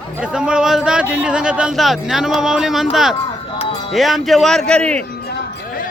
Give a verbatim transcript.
हे संबळ वाजतात, दिंडी संघ चालतात, ज्ञानोबा माऊली म्हणतात. हे आमचे वारकरी